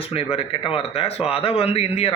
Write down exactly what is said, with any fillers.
Use பண்ணியிருப்பார் கெட்ட வார்த்தை. ஸோ அதை வந்து இந்திய